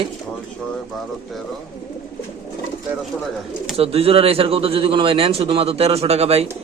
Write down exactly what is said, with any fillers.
দুই জোড়া রেসার কবুতর যদি কোনো ভাই নেন শুধুমাত্র তেরোশো টাকা ভাই।